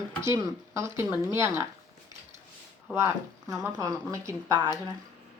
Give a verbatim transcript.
จิ้มแล้วก็กินเหมือนเมี่ยงอ่ะเพราะว่าน้องมะพร้าวไม่กินปลาใช่ไหม